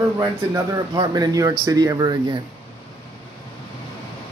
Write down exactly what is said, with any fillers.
Rent another apartment in New York City ever again.